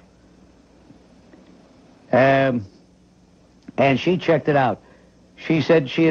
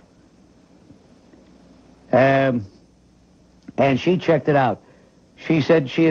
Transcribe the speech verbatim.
Um, and she checked it out. She said she